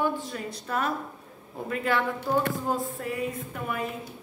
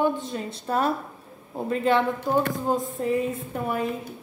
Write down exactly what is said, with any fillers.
todos, gente, tá? Obrigada a todos vocês que estão aí